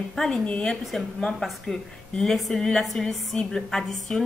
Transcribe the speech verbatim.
pas linéaire tout simplement parce que les cellules, la cellule cible additionne